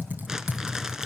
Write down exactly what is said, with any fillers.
(no speech)